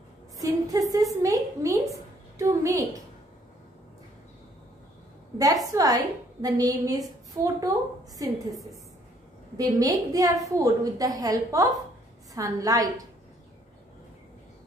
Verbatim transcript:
Synthesis make means to make. That's why the name is photosynthesis. They make their food with the help of sunlight.